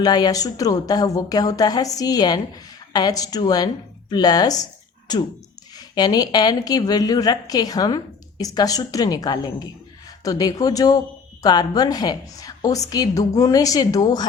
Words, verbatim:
या सूत्र होता है वो क्या होता है, C N H two N plus two, यानी एन की वैल्यू रख के हम इसका सूत्र निकालेंगे। तो देखो जो कार्बन है उसकी दुगुने से दो